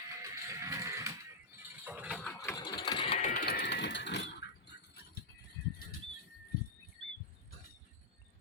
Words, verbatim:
(no speech)